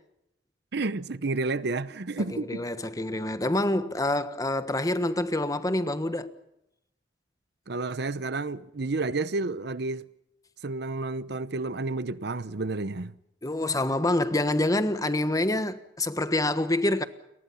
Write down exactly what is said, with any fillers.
Saking relate ya. Saking relate, saking relate. Emang uh, uh, terakhir nonton film apa nih Bang Huda? Kalau saya sekarang jujur aja sih lagi seneng nonton film anime Jepang sebenarnya. Oh sama banget. Jangan-jangan animenya seperti yang aku pikirkan.